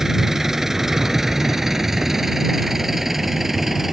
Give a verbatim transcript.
(no speech)